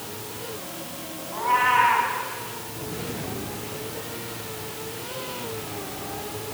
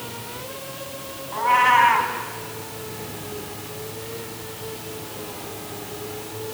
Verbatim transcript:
(no speech)